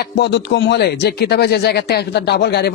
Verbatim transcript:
এক পদত কম হলে যে কিতাবে যে জায়গা থেকে ডাবল গাড়ি